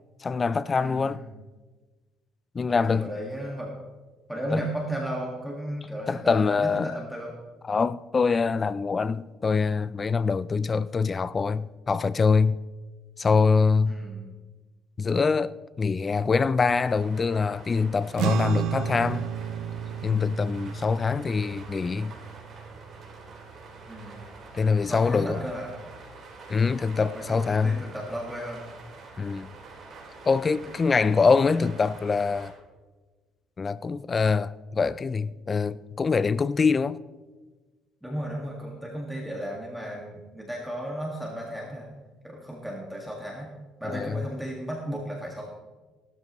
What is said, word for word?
xong làm part time luôn, nhưng làm được hồi đấy hồi đấy ông làm tận- part time lâu không? Có kiểu là chắc tầm tầm nhất định là ờ, tầm tư không? không, tôi ờ, làm muộn, tôi ờ, mấy năm đầu tôi chơi tôi chỉ học thôi, học và chơi. Sau Ừ. giữa nghỉ hè cuối năm ba đầu năm tư là đi thực tập, sau đó làm được part time, nhưng được tầm sáu tháng thì nghỉ. Ừ. Thế là về sau Sáu đổi tháng thật cơ á? ừ, thực tập Vậy sáu tháng. thì thực tập lâu ghê không? Ừ. Ô, cái cái ngành của ông ấy thực tập là là cũng ờ, gọi cái gì. Ờ, cũng phải đến công ty đúng không? Đúng rồi, đúng rồi, cũng tới công ty để làm, nhưng mà người ta có option ba tháng thôi, kiểu không cần tới sáu tháng ấy. Mà bên công nghệ Ờ, thông tin bắt buộc là phải sáu